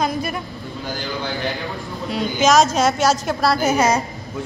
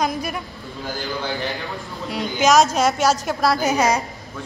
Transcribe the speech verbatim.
प्याज है, प्याज के पराठे है।